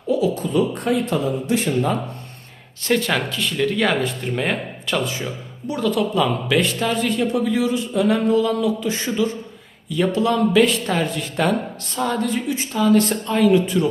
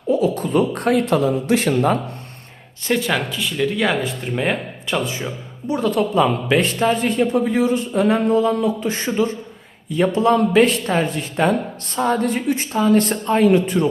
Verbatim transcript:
o okulu kayıt alanı dışından seçen kişileri yerleştirmeye çalışıyor. Burada toplam beş tercih yapabiliyoruz. Önemli olan nokta şudur. Yapılan beş tercihten sadece üç tanesi aynı tür